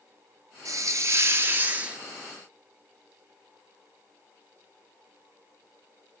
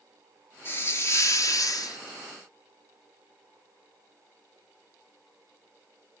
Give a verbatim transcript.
(no speech)